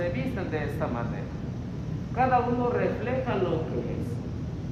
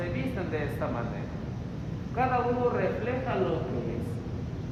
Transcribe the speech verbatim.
se visten de esta manera. Cada uno refleja lo que es.